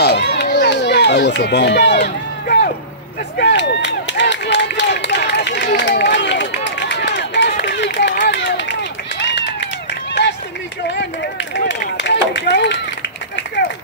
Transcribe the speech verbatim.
That was a bomb. Go! Let's go! Everyone go! That's the Nico Arnold. That's the Nico Arnold. There you go. Let's go.